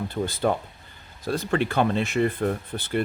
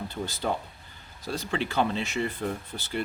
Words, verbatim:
to a stop. So this is a pretty common issue for, for scooters.